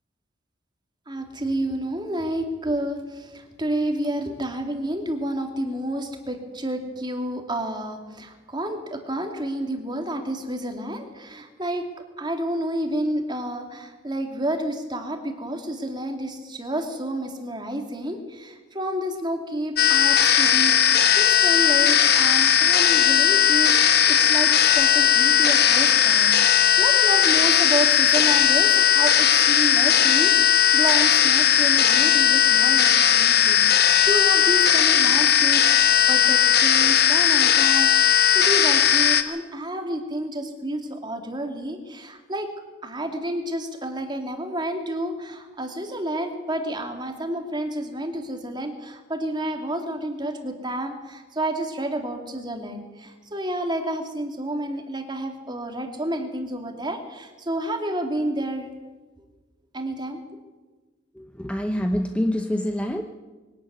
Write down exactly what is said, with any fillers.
Actually, you know, like uh, today we are diving into one of the most picturesque uh, con- uh, country in the world, that is Switzerland. Like I don't know even uh, like where to start because Switzerland is just so mesmerizing. From the snow-capped Alps to the crystal lakes and tiny villages, it's like stepping into a postcard. What I love most about Switzerland is how it seamlessly blends naturally beauty with modern efficiency. You have these stunning landscapes, perfect trees, canal paths, cities are clean, and everything just feels so orderly. Like I didn't just uh, like I never went to uh, Switzerland, but yeah, my some of friends just went to Switzerland, but you know I was not in touch with them, so I just read about Switzerland. So yeah, like I have seen so many, like I have uh, read so many things over there. So have you ever been there anytime? I haven't been to Switzerland,